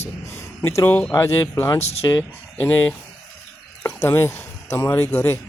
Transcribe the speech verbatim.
મિત્રો આ જે પ્લાન્ટ્સ છે એને તમે તમારી ઘરે